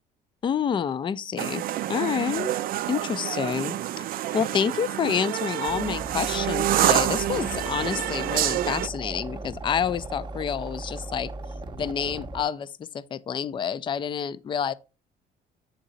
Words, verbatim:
Oh, I see. Alright. Interesting. Well, thank you for answering all my questions today. This was honestly really fascinating because I always thought Creole was just like the name of a specific language. I didn't realize